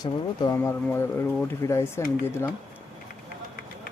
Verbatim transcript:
তো আমার ওটিপিটা আইসে, আমি দিয়ে দিলাম।